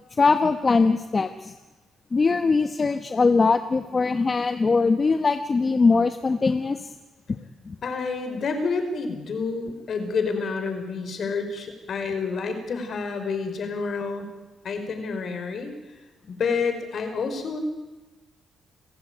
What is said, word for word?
Travel planning steps. Do you research a lot beforehand or do you like to be more spontaneous? I definitely do a good amount of research. I like to have a general itinerary, but I also